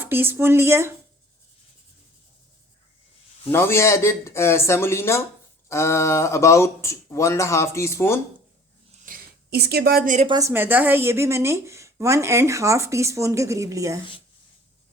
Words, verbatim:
Tea spoon लिया. Now we added uh, semolina uh, about one and a half teaspoon. इसके बाद मेरे पास मैदा है, ये भी मैंने one and half tea spoon के करीब लिया है.